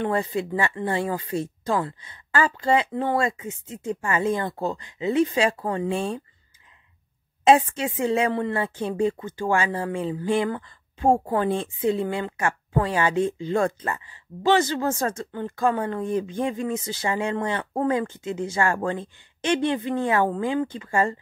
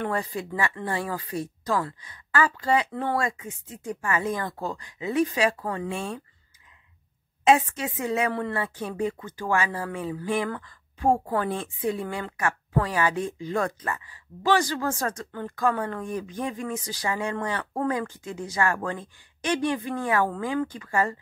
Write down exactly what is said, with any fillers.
nous fait nan yon feuilleton. Après nous Christi te parlé encore, li fait connaît est-ce que c'est les moun nan kembe koutoa nan men même pour connaît c'est lui même qui poignardé l'autre là. Bonjour, bonsoir tout le monde, comment nous y est? Bienvenue sur channel moi ou même qui t'es déjà abonné et bienvenue à ou même qui pral